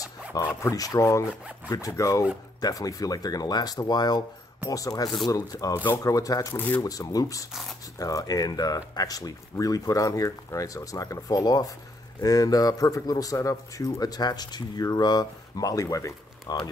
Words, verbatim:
Uh, pretty strong, good to go. Definitely feel like they're going to last a while. Also has a little uh, Velcro attachment here with some loops uh, and uh, actually really put on here. All right, so it's not going to fall off. And uh, perfect little setup to attach to your uh, MOLLE webbing on your